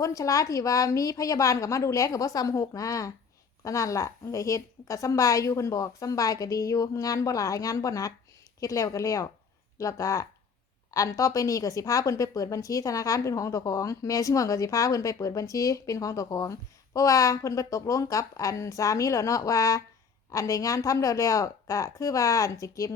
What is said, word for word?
คนชราที่ว่ามีพยาบาลกับมาดูแลกับบ่ซ้ำหกนะตอนนั้นล่ะก็เฮ็ดก็สบายอยู่เพิ่นบอกสบายก็ดีอยู่งานบ่หลายงานบ่หนักเฮ็ดแล้วก็แล้วแล้วก็อันต่อไปนี้ก็สิพาเพิ่นไปเปิดบัญชีธนาคารเป็นของตัวของแม่ชิม่วนก็สิพาเพิ่นไปเปิดบัญชีเป็นของตัวของเพราะว่าเพิ่นไปตกลงกับอันสามีแล้วเนาะว่าอันได้งานทำแล้วแล้วก็คือว่าอันสิเก็บ